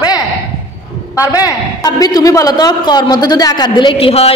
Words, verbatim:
পারবে? পারবে? আব্বি তুমি বলো তো, কর মধ্যে যদি আকার দিলে কি হয়?